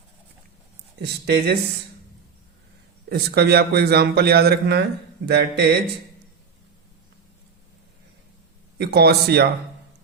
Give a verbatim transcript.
Stages, इसका भी आपको एग्जाम्पल याद रखना है, दैट इज इकोसिया।